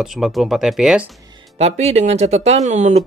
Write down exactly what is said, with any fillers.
seratus empat puluh empat F P S, tapi dengan catatan